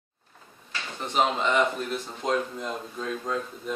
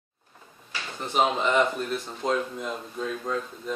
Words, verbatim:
Since I'm an athlete, it's important for me to have a great breakfast.